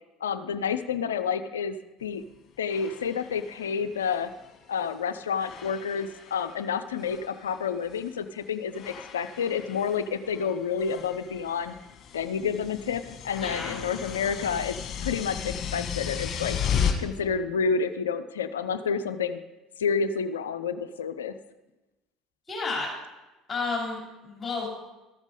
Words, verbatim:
Um, the nice thing that I like is the they say that they pay the uh, restaurant workers um, enough to make a proper living, so tipping isn't expected. It's more like if they go really above and beyond, then you give them a tip. And then in North America, it's pretty much expected. It's like considered rude if you don't tip, unless there was something seriously wrong with the service. Yeah. Um, well,